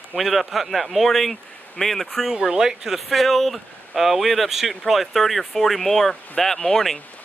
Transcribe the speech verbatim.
We ended up hunting that morning. Me and the crew were late to the field. Uh, we ended up shooting probably thirty or forty more that morning.